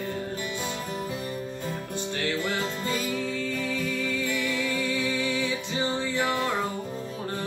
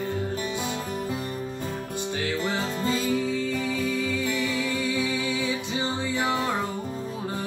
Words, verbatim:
Stay with me till you're old.